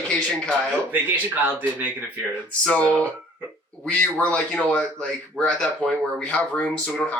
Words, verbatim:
Vacation Kyle. Vacation Kyle did make an appearance. So, so we were like, you know what? Like, we're at that point where we have rooms, so we don't have